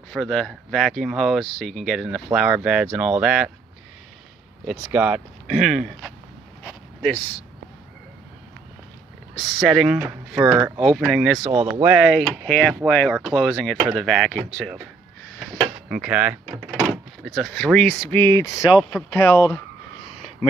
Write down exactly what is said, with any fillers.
for the vacuum hose so you can get it in the flower beds and all that. It's got this setting for opening this all the way, halfway, or closing it for the vacuum tube. Okay, it's a three-speed self-propelled